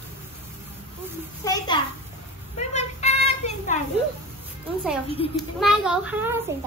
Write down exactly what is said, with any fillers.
Salita. May mag-atin tayo. Ano sa'yo? Mag-atin tayo.